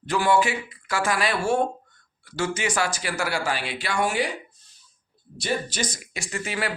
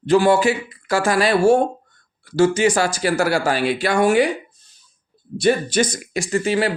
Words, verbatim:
जो मौखिक कथन है वो द्वितीय साक्ष्य के अंतर्गत आएंगे। क्या होंगे? जिस जिस स्थिति में